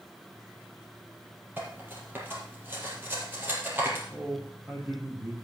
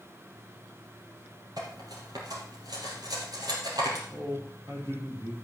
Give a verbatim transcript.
Oh, how did you do?